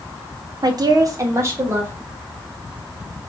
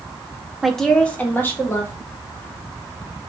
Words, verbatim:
My dearest and much beloved